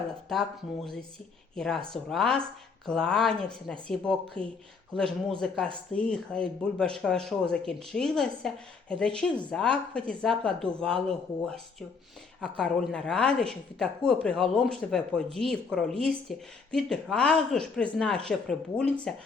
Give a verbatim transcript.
в такт музиці і раз у раз кланявся на всі боки. Коли ж музика стихла і бульбашкове шоу закінчилося, глядачі в захваті зааплодували гостю. А король на радощах від такої приголомшливої події в королівстві відразу ж призначив прибульця